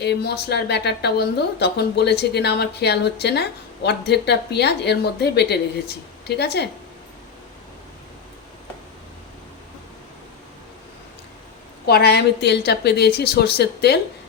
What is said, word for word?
এই মশলার ব্যাটারটা বন্ধু তখন বলেছে কিনা আমার খেয়াল হচ্ছে না, অর্ধেকটা পেঁয়াজ এর মধ্যে বেটে রেখেছি, ঠিক আছে। কড়াই আমি তেল চাপিয়ে দিয়েছি, সর্ষের তেল।